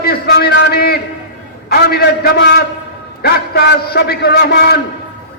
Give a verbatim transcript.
ইসলামের আমির আমিরের জামাত ডাক্তার শফিকুর রহমান